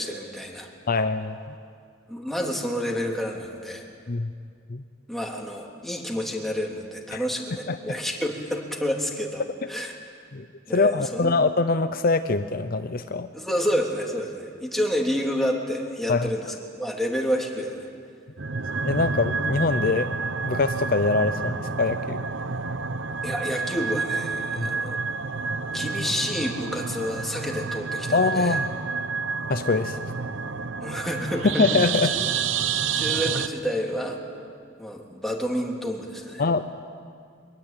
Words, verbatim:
してるみたいな、はい、まずそのレベルからなんで、うん、まああのいい気持ちになれるので楽しくね野球をやってますけどそれは大人大人の草野球みたいな感じですか？そうそうですね、そうですね。一応ねリーグがあってやってるんですけど、はい、まあレベルは低いよね。え、なんか日本で部活とかでやられてたんですか、野球？いや、野球部はね、あの厳しい部活は避けて通ってきたので。賢いです。中学時代は、まあ、バドミントン部ですね。あ